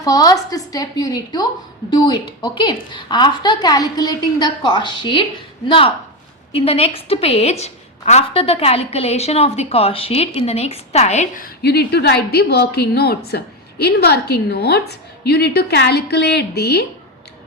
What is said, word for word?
first step you need to do it. Okay, after calculating the cost sheet, now in the next page, after the calculation of the cost sheet, in the next side you need to write the working notes. In working notes you need to calculate the